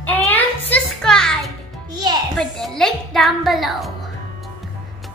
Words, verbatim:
and subscribe. Yes. With the link down below.